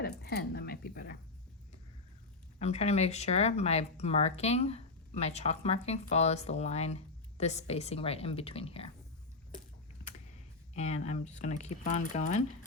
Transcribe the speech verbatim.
Get a pen, that might be better. I'm trying to make sure my marking, my chalk marking follows the line, this spacing right in between here. And I'm just gonna keep on going